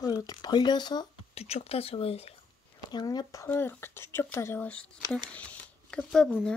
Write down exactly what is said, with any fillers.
이렇게 벌려서 두 쪽 다 접어주세요. 양옆으로 이렇게 두 쪽 다 접어주면 끝부분을